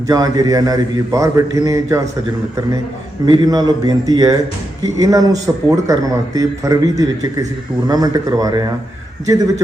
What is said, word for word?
ਜਾਂ ਜਿਹੜੇ N R I ਵੀਰ ਬਾਹਰ ਬੈਠੇ ਨੇ ਜਾਂ ਸੱਜਣ ਮਿੱਤਰ ਨੇ, ਮੇਰੀ ਉਹਨਾਂ ਨੂੰ ਬੇਨਤੀ ਹੈ ਕਿ ਇਹਨਾਂ ਨੂੰ ਸਪੋਰਟ ਕਰਨ ਵਾਸਤੇ ਫਰਵਰੀ ਦੇ ਵਿੱਚ ਇੱਕ ਅਸੀਂ ਟੂਰਨਾਮੈਂਟ ਕਰਵਾ ਰਹੇ ਹਾਂ, ਜਿਹਦੇ ਵਿੱਚ